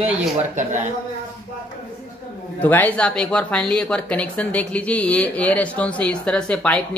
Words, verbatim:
ये वर्क कर रहा है। तो गाइज आप एक बार फाइनली एक बार कनेक्शन देख लीजिए। ये एयर स्टोन से इस तरह से पाइप